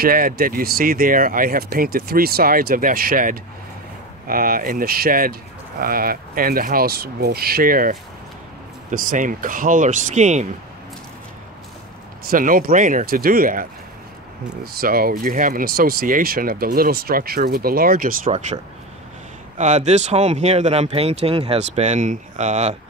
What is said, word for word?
shed that you see there, I have painted three sides of that shed, uh, and the shed uh, and the house will share the same color scheme. It's a no-brainer to do that. So you have an association of the little structure with the larger structure. Uh, this home here that I'm painting has been uh,